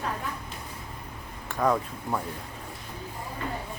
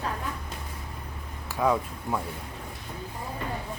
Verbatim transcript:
ข้าวชุดใหม่